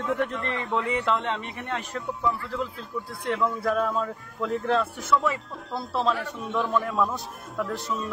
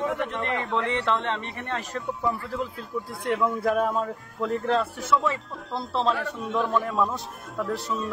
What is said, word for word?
কথা যদি বলি তাহলে আমি এখানে আসলে খুব কমফোর্টেবল ফিল করতেছি এবং যারা আমার কলিগরা আসছে সবাই অত্যন্ত মানে সুন্দর মনের মানুষ, তাদের সুন্দর